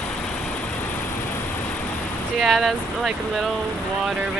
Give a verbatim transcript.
Yeah, that's like little water.